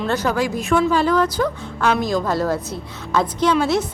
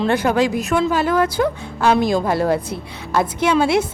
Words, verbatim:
তোমরা সবাই ভীষণ ভালো আছো, আমিও ভালো আছি। আজকে আমাদের